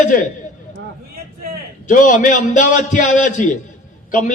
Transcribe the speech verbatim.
છે જો અમે અમદાવાદ થી આવ્યા છીએ